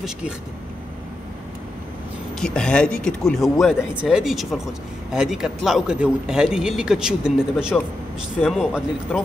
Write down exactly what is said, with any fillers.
كيفاش كيخدم. هذه كتكون هواده، حيت هذه تشوف الخوت هذه كتطلع وكتهود، هذه هي اللي كتشد لنا. دابا شوف باش تفهموا هاد الالكترون